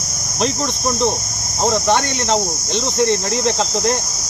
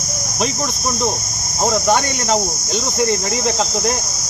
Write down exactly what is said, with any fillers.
ಮೈಗೂಡಿಸ್ಕೊಂಡು ಅವರ ದಾರಿಯಲ್ಲಿ ನಾವು ಎಲ್ಲರೂ ಸೇರಿ ನಡೆಯಬೇಕಾಗ್ತದೆ.